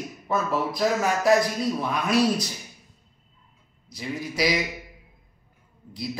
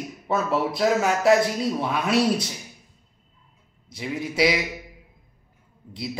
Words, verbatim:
પણ બહુચર માતાજીની વાણી છે. જેવી રીતે ગીતા